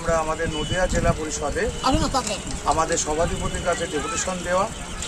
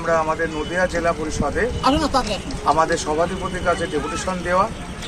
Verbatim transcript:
আমরা আমাদের নদিয়া জেলা পরিষদে আমাদের সভাধিপতির কাছে ডেপুটেশন দেওয়া